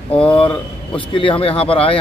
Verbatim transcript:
और उसके लिए हम यहाँ पर आए।